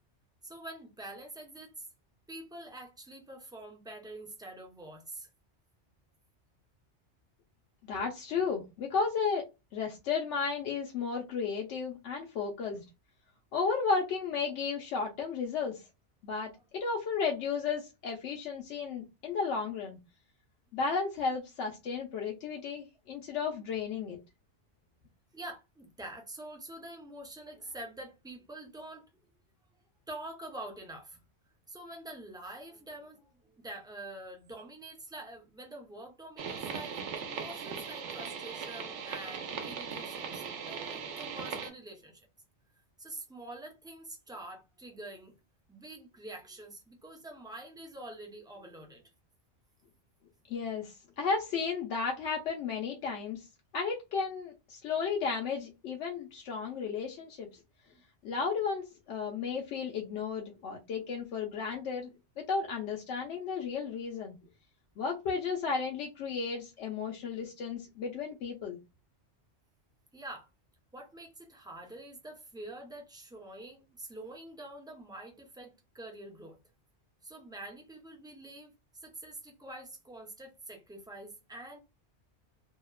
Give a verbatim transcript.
So when balance exists, people actually perform better instead of worse. That's true, because a rested mind is more creative and focused. Overworking may give short term results, but it often reduces efficiency in, in the long run. Balance helps sustain productivity instead of draining it. Yeah, that's also the emotional accept that people don't talk about enough. So when the life demo, da- uh, dominates, li- uh, when the work dominates life, emotions like frustration and irritation slip into personal relationships. So smaller things start triggering big reactions because the mind is already overloaded. Yes, I have seen that happen many times, and it can slowly damage even strong relationships. Loved ones uh, may feel ignored or taken for granted without understanding the real reason. Work pressure silently creates emotional distance between people. Yeah, what makes it harder is the fear that showing slowing down the might affect career growth. So many people believe success requires constant sacrifice and